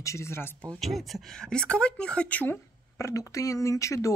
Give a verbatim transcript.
через раз получается. Рисковать не хочу. Продукты нынче дорого.